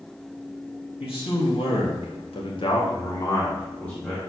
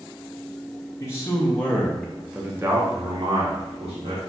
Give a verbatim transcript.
He soon learned that a doubt in her mind was met